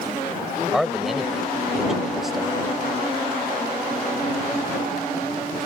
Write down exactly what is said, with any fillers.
Hardly anything. Stuff.